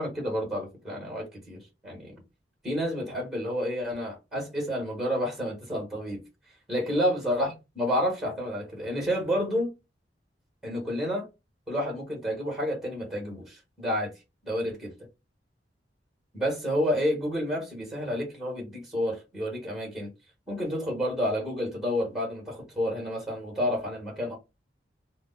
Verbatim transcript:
كده برضه على فكرة يعني أوقات كتير يعني في ناس بتحب اللي هو إيه أنا أس اسأل مجرب أحسن من تسأل طبيب، لكن لا بصراحة ما بعرفش أعتمد على كده، لأن شايف برضه إن كلنا كل واحد ممكن تعجبه حاجة التاني ما تعجبوش، ده عادي ده وارد جدا. بس هو ايه جوجل مابس بيسهل عليك اللي هو بيديك صور بيوريك اماكن، ممكن تدخل برضه على جوجل تدور بعد ما تاخد صور هنا مثلا وتعرف عن المكان